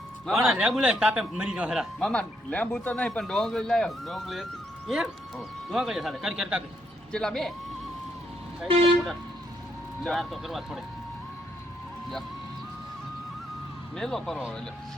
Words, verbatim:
મામા લેબુ લઈ તાપે મરી ન હરા મામા લેબુ તો નહીં પણ ડોંગળી લાયો ડોંગળી હતી એમ ડોંગળી સાથે કર કર કાક ચેલા બે ચાર તો કરવા થોડે જા મેલો પરો એટલે